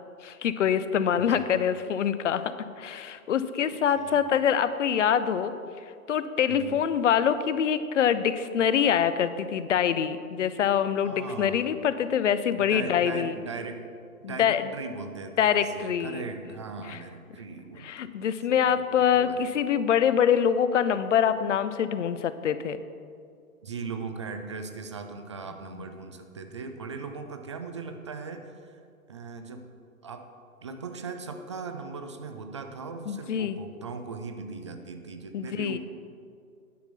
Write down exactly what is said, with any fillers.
कि कोई इस्तेमाल ना करे उस फ़ोन का। उसके साथ-साथ अगर आपको याद हो तो टेलीफ़ोन वालों की भी एक डिक्शनरी आया करती थी, डायरी। जैसा हम लोग डिक्शनरी नहीं हाँ, पढ़ते थे वैसी बड़ी डाय डायरी। डाय डायरेक्ट डा डायरेक्टरी बोलते थे उसे, डायरेक्टरी करेक्ट, हाँ, डायरेक्टरी बोलते थे। जिसमें आप अ, किसी भी बड़े-बड़े लोगों का नंबर आप नाम से ढूँढ सकते थे। जी, लोगों का एड्रेस के साथ उनका आप नंबर ढूंढ सकते थे। बड़े लोगों का क्या, मुझे लगता है अ, जब आप लगभग शायद सबका नंबर उसमें होता था, और सिर्फ जी, उपभोक्ताओं को ही भी दी जाती थी, जितने भी जी।